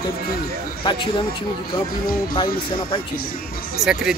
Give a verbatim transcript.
teve que estar tirando o time de campo e não está iniciando a partida. Você acredita?